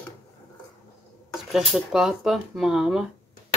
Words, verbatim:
Спрашивает папа, мама.